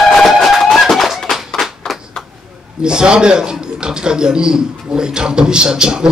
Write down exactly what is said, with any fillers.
Misaada katika jamii unaitambulisha